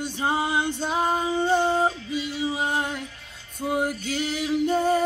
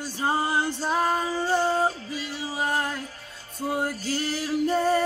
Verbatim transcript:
Arms I love you, I forgiveness.